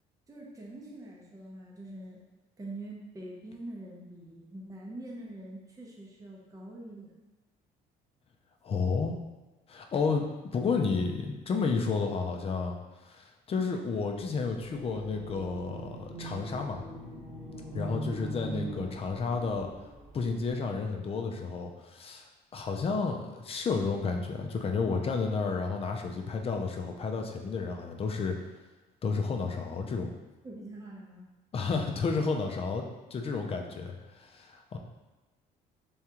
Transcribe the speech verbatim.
就是整体来说的话，就是感觉北边的人比南边的人确实是要高一点。哦哦，不过你这么一说的话，好像就是我之前有去过那个长沙嘛，然后就是在那个长沙的步行街上人很多的时候，好像是有这种感觉，就感觉我站在那儿，然后拿手机拍照的时候，拍到前面的人好像都是都是后脑勺这种，会比较好啊。都是后脑勺，就这种感觉啊。